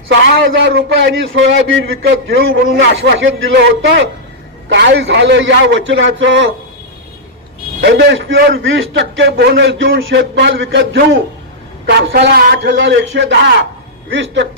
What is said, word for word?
सहा हजार रुपयांनी सोयाबीन विकत घेऊ म्हणून आश्वासन दिलं होतं. काय झालं या वचनाचं? एमएसपीवर वीस टक्के बोनस देऊन शेतमाल विकत घेऊ. कापसाला आठ हजार एकशे दहा वीस टक्के